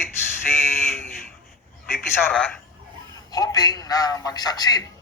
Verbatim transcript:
si B P Sara hoping na mag-succeed.